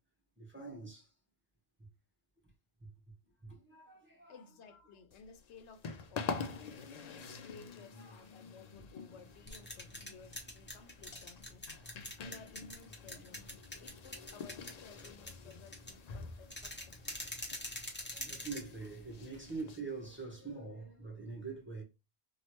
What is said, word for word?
defines. Exactly, and the scale of it all. These creatures have evolved over billions of years in complete darkness under immense pressure. It puts our digital human struggles in perspective. Definitely, it makes me feel so small, but in a good way.